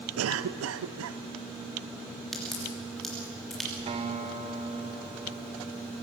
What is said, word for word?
(no speech)